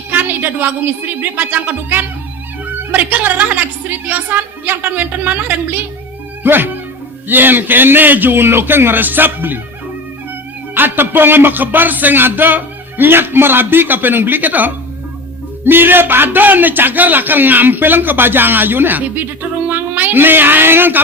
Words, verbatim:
kan ida dua agung istri beli pacang keduken mereka ngerah anak istri tiosan yang tan wenten mana yang beli weh yen kene juno ke ngeresap beli atepong sama kebar sing ada nyat merabi kapan yang beli kita mirip ada ne cagar lakar ngampel ke bajang ayunnya bibi de terung wang main ne aengan